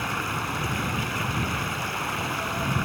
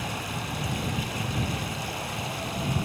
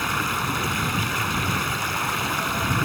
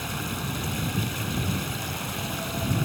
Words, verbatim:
(no speech)